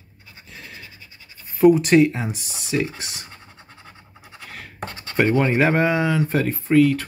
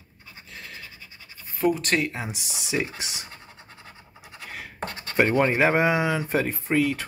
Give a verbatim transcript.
forty and six. thirty-one, eleven, thirty-three,